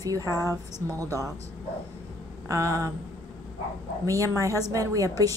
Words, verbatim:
if you have small dogs. Um, me and my husband, we appreciate